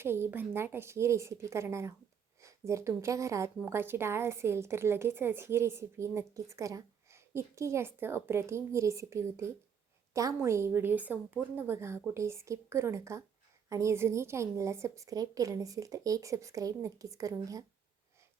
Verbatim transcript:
काही भन्नाट अशी रेसिपी करणार आहोत. जर तुमच्या घरात मुगाची डाळ असेल तर लगेचच ही रेसिपी नक्कीच करा. इतकी जास्त अप्रतिम ही रेसिपी होते. त्यामुळे व्हिडिओ संपूर्ण बघा, कुठे स्किप करू नका. आणि अजूनही चॅनलला सबस्क्राईब केलं नसेल तर एक सबस्क्राईब नक्कीच करून घ्या.